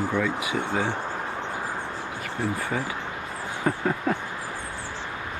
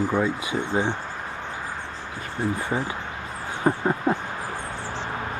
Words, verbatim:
Great tit there. It's been fed.